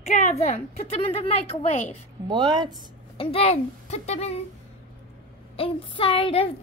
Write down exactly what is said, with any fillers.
Grab them, put them in the microwave. What? And then put them in inside of